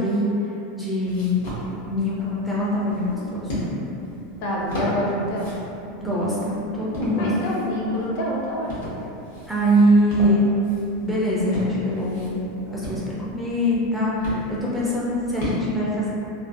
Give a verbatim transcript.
de ninho com Nutella tava bem gostoso. Tá, você gosta de Nutella? Gosta. Tô aqui. Mas não, o Nutella tá ótimo. Aí, beleza, a gente pegou as coisas pra comer e tal. Eu tô pensando se a gente vai fazer